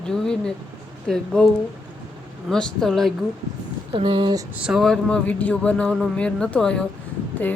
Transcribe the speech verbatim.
જોઈને તે બહુ મસ્ત લાગ્યું અને સવારમાં વિડીયો બનાવવાનો મેળ નહોતો આવ્યો તે